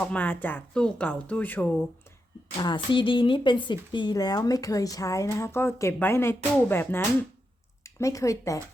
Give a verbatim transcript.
ออกมาจากตู้เก่าตู้โชว์อ่าซีดีนี้เป็นสิบปีแล้วไม่เคยใช้นะคะก็เก็บไว้ในตู้แบบนั้นไม่เคยแตะ